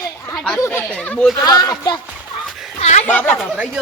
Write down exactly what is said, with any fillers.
બોલ તો બાપડો બાપડો સંભળાઈ ગયો.